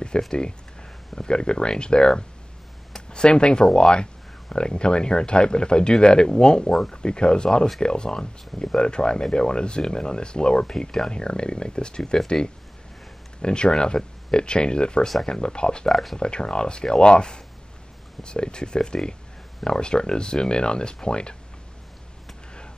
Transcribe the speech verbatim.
three fifty. I've got a good range there. Same thing for Y. Right, I can come in here and type, but if I do that, it won't work because auto scale's on. So I can give that a try. Maybe I want to zoom in on this lower peak down here, maybe make this two fifty. And sure enough, it, it changes it for a second, but pops back. So if I turn auto scale off, let's say two fifty, now we're starting to zoom in on this point.